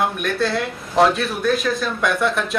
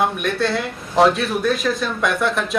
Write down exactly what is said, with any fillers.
हम लेते हैं और जिस उद्देश्य से हम पैसा खर्चा